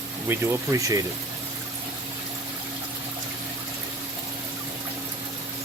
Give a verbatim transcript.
We do appreciate it.